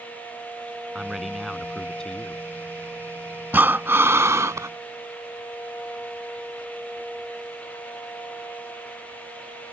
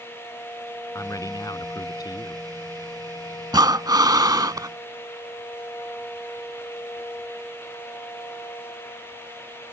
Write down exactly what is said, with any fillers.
I'm ready now to prove it to you.